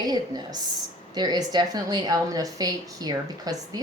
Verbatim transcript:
There is definitely an element of fate here because these